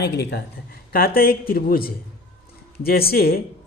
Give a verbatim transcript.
के लिए कहा था कहा था एक त्रिभुज है, जैसे